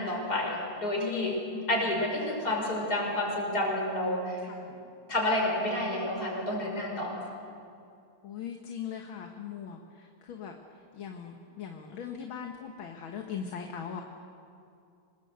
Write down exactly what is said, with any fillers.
ต่อไป โดยที่อดีตมันก็คือความทรงจำ ความทรงจำหนึ่งเราค่ะ ทำอะไรกับมันไม่ได้แล้วค่ะ เราต้องเดินหน้าต่อ อุ๊ย จริงเลยค่ะคุณหมวก คือแบบอย่าง อย่างเรื่องที่บ้านพูดไปอะค่ะ เรื่อง Inside Out อะ